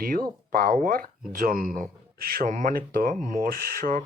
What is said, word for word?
Video পাওয়ার জন্য। সম্মানিত মৎস্য